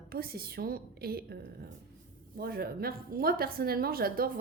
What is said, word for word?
possession. Et euh, moi, je, moi, personnellement, j'adore voir